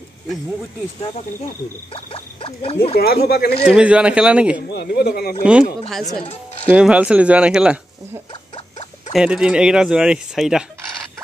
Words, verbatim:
তুমি যোৱা নেখেলা নেকি তুমি ভাল চলি যোৱা নেখেলা এহেঁতে তিনি এইকেইটা জোৱাৰী চাৰিটা